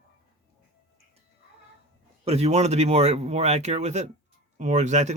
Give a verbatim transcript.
But if you wanted to be more more accurate with it, more exacting